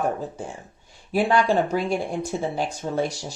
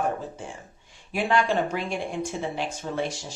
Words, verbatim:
with them. You're not going to bring it into the next relationship.